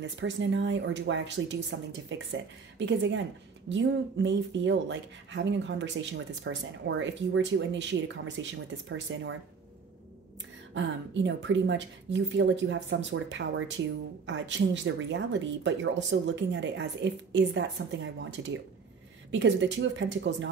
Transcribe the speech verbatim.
this person and I, or do I actually do something to fix it? Because again, you may feel like having a conversation with this person, or if you were to initiate a conversation with this person, or Um, you know, pretty much you feel like you have some sort of power to uh, change the reality, but you're also looking at it as if, is that something I want to do? Because with the Two of Pentacles not